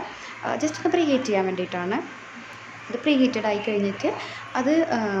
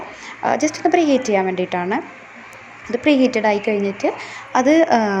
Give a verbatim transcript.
Just ഒന്ന് pre heat ചെയ്യാൻ വേണ്ടിയിട്ടാണ്. ഇത് പ്രീ ഹീറ്റഡ് ആയി കഴിഞ്ഞിട്ട് അത്